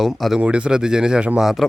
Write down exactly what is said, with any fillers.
അതും കൂടി ശ്രദ്ധിച്ചതിന് ശേഷം മാത്രം